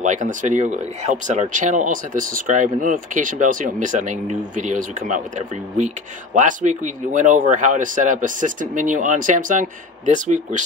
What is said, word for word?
Like on this video, it helps out our channel. Also hit the subscribe and notification bell so you don't miss out on any new videos we come out with every week. Last week we went over how to set up assistant menu on Samsung. This week we're